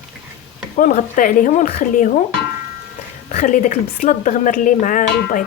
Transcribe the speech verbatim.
ونغطي عليهم ونخليهم نخلي داك البصله تدغمر لي مع البيض.